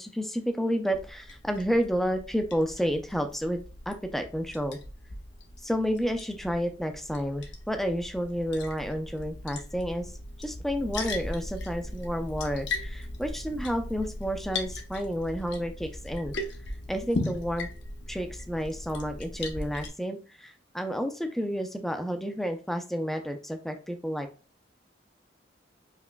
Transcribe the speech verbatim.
specifically, but I've heard a lot of people say it helps with appetite control. So maybe I should try it next time. What I usually rely on during fasting is just plain water or sometimes warm water, which somehow feels more satisfying when hunger kicks in. I think the warmth tricks my stomach into relaxing. I'm also curious about how different fasting methods affect people like